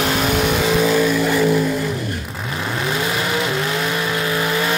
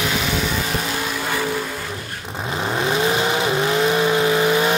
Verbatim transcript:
(no speech)